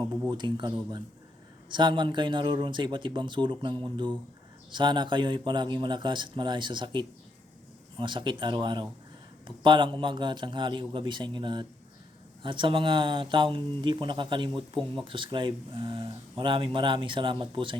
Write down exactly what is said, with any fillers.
mabubuting kalooban. Saan man kayo naroon sa iba't ibang sulok ng mundo, sana kayo ay palaging malakas at malayo sa sakit, mga sakit araw-araw. Pagpalang umaga, tanghali o gabi sa inyo lahat. At sa mga taong hindi po nakakalimot pong mag-subscribe, uh, maraming maraming salamat po sa inyo.